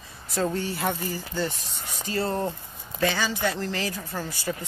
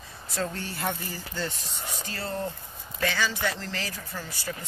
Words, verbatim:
So we have the, this steel band that we made from a strip of